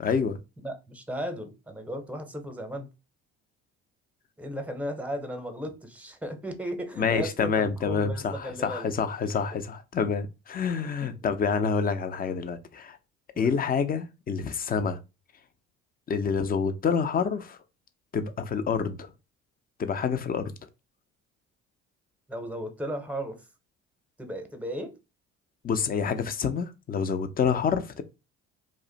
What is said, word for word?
ايوه. لا مش تعادل، انا جاوبت واحد صفر زي ما انت. ايه اللي خلاني اتعادل؟ انا ما غلطتش. ماشي نفس تمام الكنترول تمام، بس صح خلي صح بالك. صح صح صح تمام. طب يعني انا هقول لك على حاجه دلوقتي. ايه الحاجه اللي في السماء اللي لو زودت لها حرف تبقى في الارض، تبقى حاجه في الارض؟ لو زودت لها حرف تبقى تبقى ايه؟ بص، هي حاجه في السماء لو زودت لها حرف